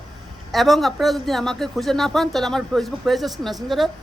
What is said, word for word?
এবং আপনারা যদি আমাকে খুঁজে না পান তাহলে আমার ফেসবুক পেজে মেসেঞ্জারে